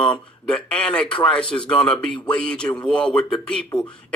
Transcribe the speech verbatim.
um, the Antichrist is going to be waging war with the people.